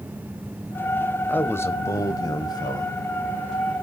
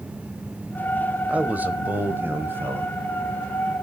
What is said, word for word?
I was a bold young fellow.